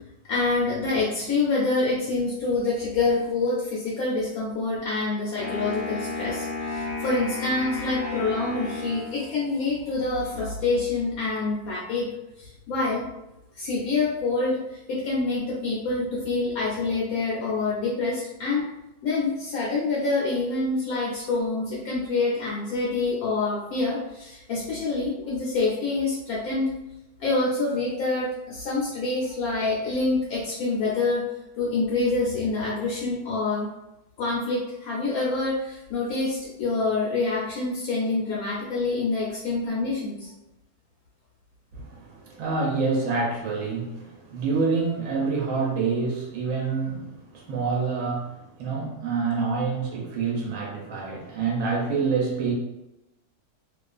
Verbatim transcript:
And the extreme weather, it seems to the trigger both physical discomfort and the psychological stress. For instance, like prolonged heat, it can lead to the frustration and fatigue, while severe cold, it can make the people to feel isolated or depressed. And then sudden weather events like storms, it can create anxiety or fear, especially if the safety is threatened. I also read that some studies like link extreme weather to increases in aggression or conflict. Have you ever noticed your reactions changing dramatically in the extreme conditions? Ah, yes, actually, during every hot days, even small, uh, you know, uh, annoyance, it feels magnified, and I feel less peace